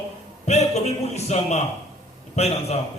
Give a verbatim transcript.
pe ko bi bu isama ipai na nzambe